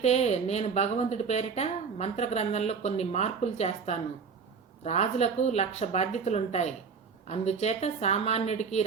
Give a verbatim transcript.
అంటే నేను భగవంతుడి పేరిట మంత్ర గ్రంథంలో కొన్ని మార్పులు చేస్తాను. రాజులకు లక్ష బాధ్యతలుంటాయి. అందుచేత సామాన్యుడికి